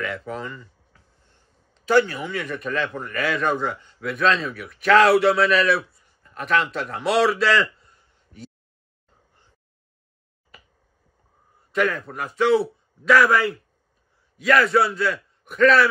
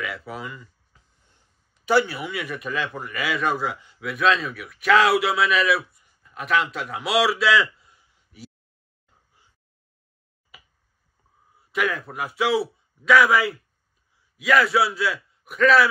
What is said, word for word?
telefon. To nie u mnie, że telefon leżał, że wydzwonił, gdzie chciał do menelów, a tamta za mordę. Telefon na stół, dawaj, ja rządzę, chlamy.